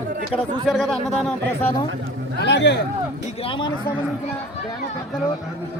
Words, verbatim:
ఇక్కడ చూశారు కదా అన్నదానం ప్రసాదం. అలాగే ఈ గ్రామానికి సంబంధించిన గ్రామ పెద్దలు